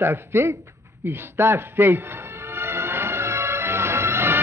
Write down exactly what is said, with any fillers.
Está feito? Está feito.